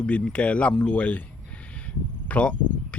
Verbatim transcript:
บินแกร่ำรวยเพราะ